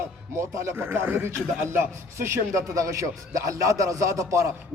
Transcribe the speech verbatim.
موته له پکار نه دي چې د الله څه شي هم درته دغه شو د الله د رضا دپاره